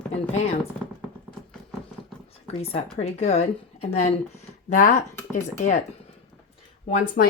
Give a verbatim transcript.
and pans. Grease that pretty good. And then that is it. Once my